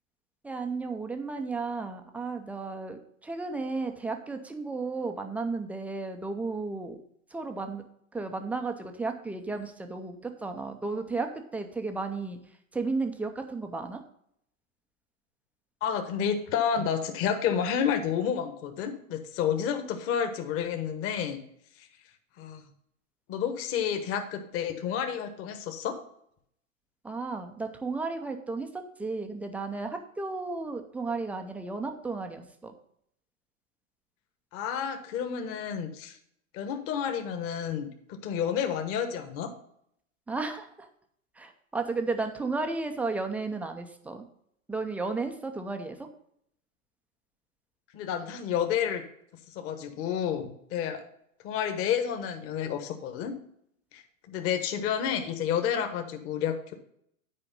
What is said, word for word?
야, 안녕, 오랜만이야. 아, 나 최근에 대학교 친구 만났는데 너무 서로 만, 그 만나가지고 대학교 얘기하면 진짜 너무 웃겼잖아. 너도 대학교 때 되게 많이 재밌는 기억 같은 거 많아? 아, 나 근데 일단, 나 진짜 대학교 뭐 할 말 너무 많거든? 근데 진짜 어디서부터 풀어야 할지 모르겠는데, 아, 너도 혹시 대학교 때 동아리 활동했었어? 아, 나 동아리 활동 했었지. 근데 나는 학교 동아리가 아니라 연합 동아리였어. 아, 그러면은, 연합 동아리면은 보통 연애 많이 하지 않아? 아, 맞아. 근데 난 동아리에서 연애는 안 했어. 너는 연애했어, 동아리에서? 근데 난, 난 여대를 갔었어가지고, 내가 동아리 내에서는 연애가 없었거든? 근데 내 주변에 이제 여대라 가지고 우리 학교